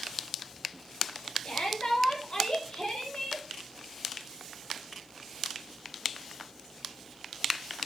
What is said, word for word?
Ten dollars? Are you kidding me?